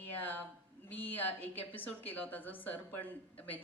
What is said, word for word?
मी एक एपिसोड केला होता जो सर पण